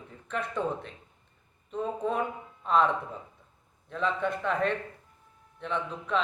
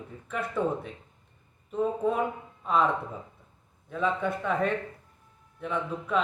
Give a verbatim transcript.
कष्ट होते, तो कोण? आर्त भक्त. ज्याला कष्ट आहेत, ज्याला दुःख